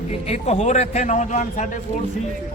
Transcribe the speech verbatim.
ਇੱਕ ਹੋਰ ਇੱਥੇ ਨੌਜਵਾਨ ਸਾਡੇ ਕੋਲ ਸੀ